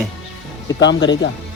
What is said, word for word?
एक काम करे क्या,